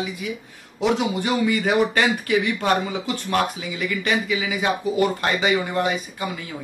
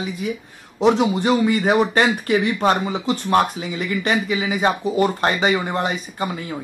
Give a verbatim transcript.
लीजिए। और जो मुझे उम्मीद है वो टेंथ के भी फार्मूला कुछ मार्क्स लेंगे, लेकिन टेंथ के लेने से आपको और फायदा ही होने वाला है, इससे कम नहीं होगा।